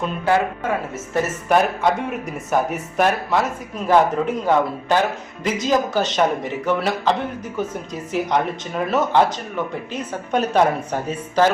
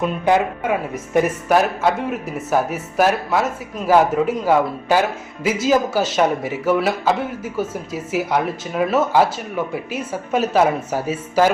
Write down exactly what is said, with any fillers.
ఉంటారు, విస్తరిస్తారు, అభివృద్ధిని సాధిస్తారు, మానసికంగా దృఢంగా ఉంటారు, విజయ అవకాశాలు మెరుగవును, అభివృద్ధి కోసం చేసే ఆలోచనలను ఆచరణలో పెట్టి సత్ఫలితాలను సాధిస్తారు.